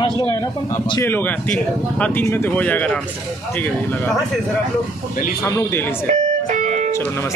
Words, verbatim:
पाँच लोग हैं ना, अपन छः लोग हैं, तीन हाँ तीन में तो हो जाएगा आराम से। ठीक है जी, लगा। कहाँ से सर आप लोग? हम लोग दिल्ली से। चलो नमस्ते।